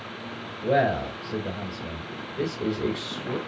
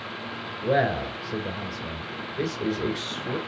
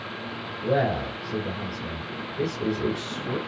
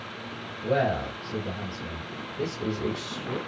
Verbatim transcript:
Well, said the huntsman, this is extraordinary.